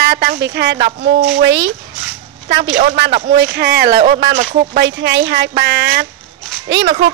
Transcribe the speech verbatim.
tăng bị khai đọc mũi tăng bị ôn ban đọc mũi khai lời ôn ban mà khúc bay ngay hai ba ý mà khúc